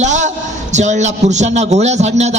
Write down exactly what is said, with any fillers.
ज्या वेळेला पुरुषांना गोळ्या झाडण्यात